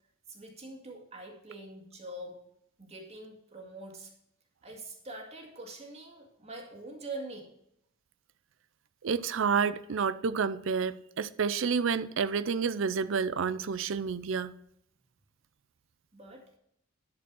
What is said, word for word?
switching to high paying job, getting promotes, I started questioning my own journey. It's hard not to compare, especially when everything is visible on social media. But